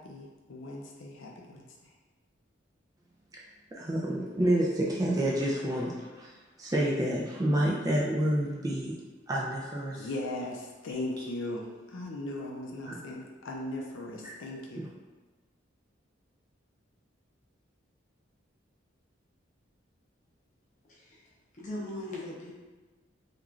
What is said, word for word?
Wednesday. Happy Wednesday. Um, Minister Kathy, I just want to say that might that word be omniferous? Yes, thank you. I knew I was not saying omniferous. Thank you. Good morning,